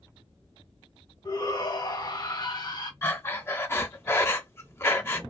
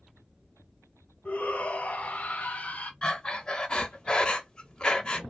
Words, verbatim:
(no speech)